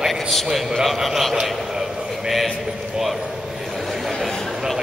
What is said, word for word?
I can swim, but I'm, I'm not like a, a man with the water.